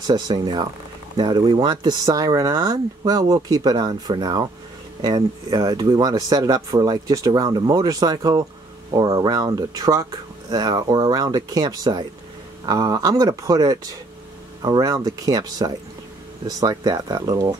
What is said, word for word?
processing now. Now, do we want the siren on? Well, we'll keep it on for now. And uh, do we want to set it up for like just around a motorcycle or around a truck uh, or around a campsite? Uh, I'm going to put it around the campsite, just like that, that little